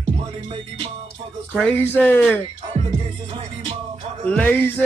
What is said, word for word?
Crazy. Lazy.